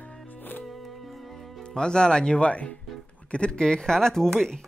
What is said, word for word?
Hóa ra là như vậy. Cái thiết kế khá là thú vị.